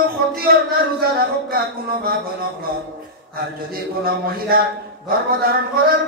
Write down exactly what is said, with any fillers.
ক্ষতির না রোজা রাখুক কোনো বা বনক আর যদি কোনো মহিলা গর্ভধারণ করেন